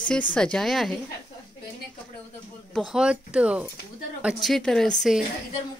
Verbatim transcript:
से सजाया है, बहुत अच्छी तरह से